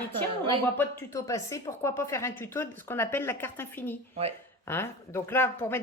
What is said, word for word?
Tiens, on n'en voit pas de tuto passer. Pourquoi pas faire un tuto de ce qu'on appelle la carte infinie. Ouais. Hein? Donc là, pour mettre